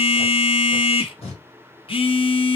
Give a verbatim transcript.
(no speech)